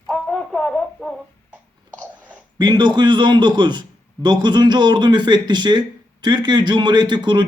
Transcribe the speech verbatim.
Evet öğretmenim. bin dokuz yüz on dokuz dokuzuncu Ordu Müfettişi, Türkiye Cumhuriyeti kurucu